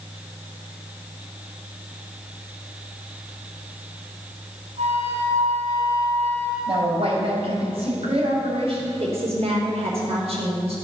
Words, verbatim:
Now, a white man convincing grid operation fixes matter has not changed